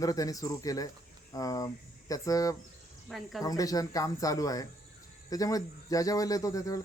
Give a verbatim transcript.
त्यांनी सुरू केलं आहे, त्याचं फाउंडेशन काम चालू आहे. त्याच्यामुळे ज्या ज्या वेळेला येतो त्या त्यावेळेला